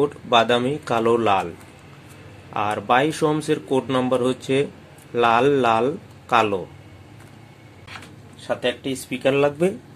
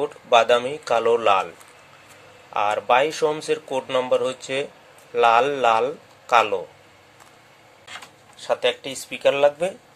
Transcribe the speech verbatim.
Code বাদামি কালো লাল। আর বাইশ ওহমসের কোড নাম্বার হচ্ছে লাল লাল কালো, সাথে একটি স্পিকার লাগবে।